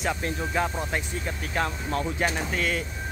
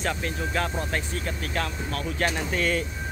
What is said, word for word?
Siapin juga proteksi ketika mau hujan nanti